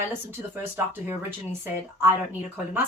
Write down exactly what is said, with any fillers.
I listened to the first doctor who originally said, I don't need a colonoscopy.